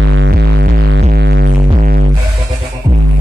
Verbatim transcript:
(no speech)